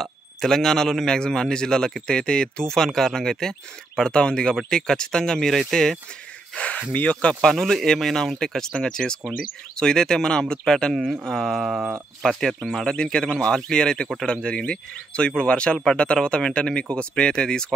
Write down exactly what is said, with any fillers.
తెలంగాణలోని మ్యాక్సిమం అన్ని జిల్లాలకైతే అయితే తుఫాన్ కారణంగా అయితే పడతా ఉంది. కాబట్టి ఖచ్చితంగా మీరైతే మీ యొక్క పనులు ఏమైనా ఉంటే ఖచ్చితంగా చేసుకోండి. సో ఇదైతే మన అమృత్ ప్యాటర్న్ పత్తి అన్నమాట. దీనికైతే మనం ఆల్ క్లియర్ అయితే కొట్టడం జరిగింది. సో ఇప్పుడు వర్షాలు పడ్డ తర్వాత వెంటనే మీకు ఒక స్ప్రే అయితే తీసుకోవాలి.